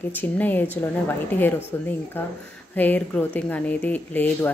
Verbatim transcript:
చిన్న ఏజ్లోనే white hair వస్తుంది, ఇంకా హెయిర్ గ్రోతింగ్ అనేది లేదు.